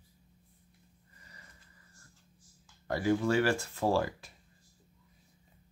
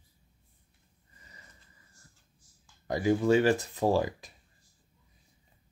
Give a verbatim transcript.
I do believe it's a float.